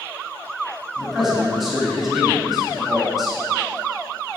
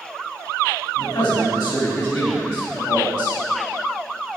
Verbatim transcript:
The president asserted his ignorance of all this.